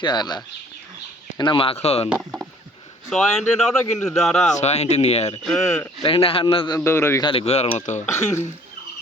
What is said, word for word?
কেলা এনা মাখন ছয় নাও কিন্তু দাঁড়াও ছয় নিয়ে আর তাই না হান্না দৌড়াবি খালি ঘোরার মতো